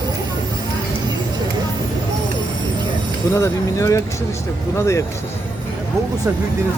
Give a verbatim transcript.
Buna da bir minör yakışır işte. Buna da yakışır. Bu olursa Güldeniz'e